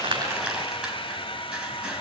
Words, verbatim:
(no speech)